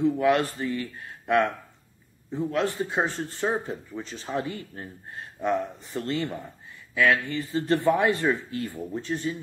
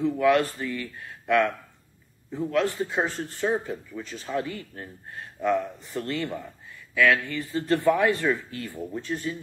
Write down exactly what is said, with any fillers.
who was the uh, who was the cursed serpent, which is Hadid in uh, Thelema, and he's the deviser of evil, which is in